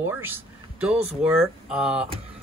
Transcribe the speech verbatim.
Those were uh,